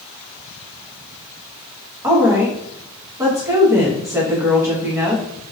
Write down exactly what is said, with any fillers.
"All right, let's go then," said the girl, jumping up.